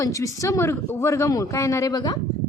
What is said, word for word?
पंचवीसचं वर्ग वर्गमूळ काय येणार आहे बघा,